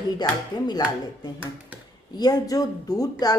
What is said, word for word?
दही डाल के मिला लेते हैं। यह जो दूध डाल